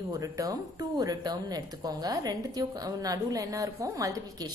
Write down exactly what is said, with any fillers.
ஒரு term, two ஒரு டேர்ம்னு எடுத்துக்கோங்க. ரெண்டுத்தையும் நடுவில் என்ன இருக்கும்? மல்டிப்ளிகேஷன்